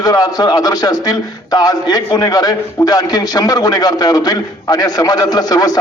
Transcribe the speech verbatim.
जर आदर्श असतील तर आज एक गुन्हेगार आहे, उद्या आणखीन शंभर गुन्हेगार तयार होतील आणि या समाजातला सर्व